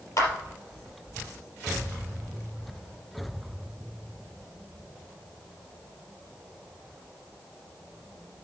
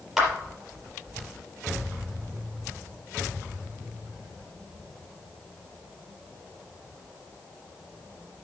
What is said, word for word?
(no speech)